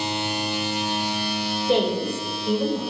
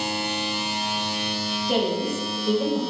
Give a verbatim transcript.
Games, even